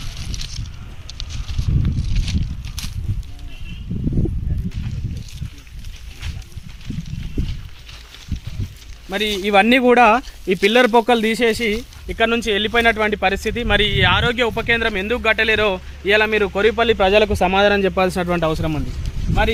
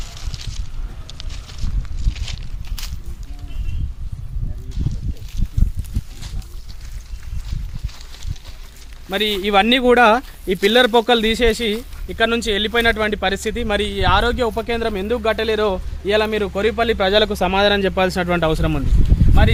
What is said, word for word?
మరి ఇవన్నీ కూడా ఈ పిల్లర్ పొక్కలు తీసేసి ఇక్కడ నుంచి వెళ్ళిపోయినటువంటి పరిస్థితి. మరి ఈ ఆరోగ్య ఉప కేంద్రం ఎందుకు కట్టలేరో ఇవాళ మీరు కొరిపల్లి ప్రజలకు సమాధానం చెప్పాల్సినటువంటి అవసరం ఉంది. మరి